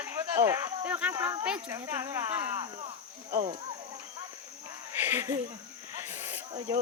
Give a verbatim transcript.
어. 내가 깜빡 빼주냐, 어. 어, 여